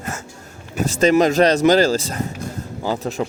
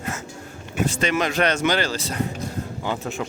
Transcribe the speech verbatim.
З тим ми вже змирилися. А то що